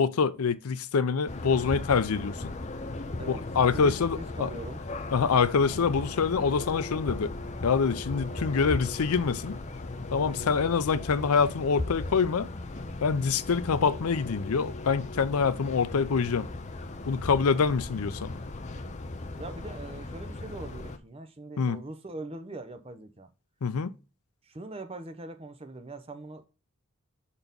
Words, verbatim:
oto elektrik sistemini bozmayı tercih ediyorsun. O arkadaşlar arkadaşlara bunu söyledi. O da sana şunu dedi. Ya dedi, şimdi tüm görev riske girmesin. Tamam, sen en azından kendi hayatını ortaya koyma. Ben diskleri kapatmaya gideyim diyor. Ben kendi hayatımı ortaya koyacağım. Bunu kabul eder misin diyor sana. Ya bir de şöyle bir şey de olabilir. Yani şimdi Hı. Rus'u öldürdü ya yapay zeka. Hı hı. Şunu da yapay zeka ile konuşabilirim. Ya sen bunu